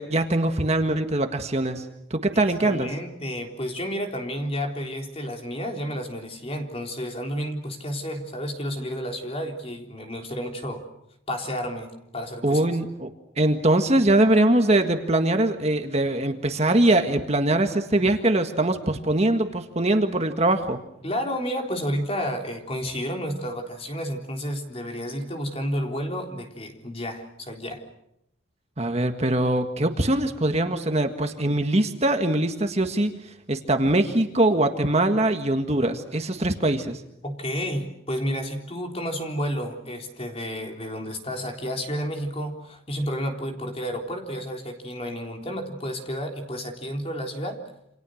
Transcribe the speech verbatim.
Ya tengo finalmente vacaciones. ¿Tú qué tal? ¿En qué andas? Excelente. Pues yo, mira, también ya pedí este, las mías, ya me las merecía, entonces ando viendo pues qué hacer, ¿sabes? Quiero salir de la ciudad y que me, me gustaría mucho pasearme, para serte sincero. Uy, entonces ya deberíamos de, de planear, eh, de empezar y a, eh, planear es- este viaje que lo estamos posponiendo, posponiendo por el trabajo. Claro, mira, pues ahorita eh, coincidieron nuestras vacaciones, entonces deberías irte buscando el vuelo de que ya, o sea, ya. A ver, pero ¿qué opciones podríamos tener? Pues en mi lista, en mi lista sí o sí está México, Guatemala y Honduras, esos tres países. Ok, pues mira, si tú tomas un vuelo este, de, de donde estás aquí a Ciudad de México, yo sin problema puedo ir por ti al aeropuerto, ya sabes que aquí no hay ningún tema, te puedes quedar y pues aquí dentro de la ciudad.